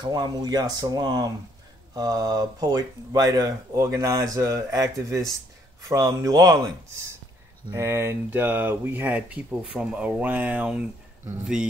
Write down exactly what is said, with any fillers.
Kalamu Ya Salam, uh, poet, writer, organizer, activist from New Orleans. Mm. And uh, we had people from around mm. the